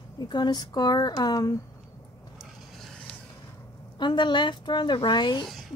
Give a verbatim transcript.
You're gonna score um, on the left or on the right.